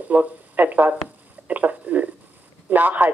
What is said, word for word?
es muss etwas, etwas nachhaltig